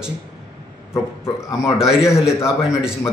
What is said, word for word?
आम डायरिया हेले मेडिसिन